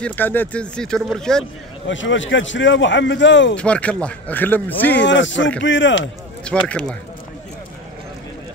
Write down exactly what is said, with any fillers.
قناة الزيت والمرجان. واش واش كتشري يا محمد؟ تبارك الله غلم زينه. تبارك الله تبارك الله.